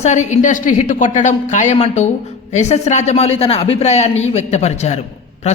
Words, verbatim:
సరే industry hit కొట్టడం ఖాయమంటూ SS Rajamouli తన అభిప్రాయాన్ని వ్యక్తపరిచారు.